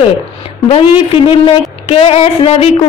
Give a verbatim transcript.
वही फिल्म में के एस रवि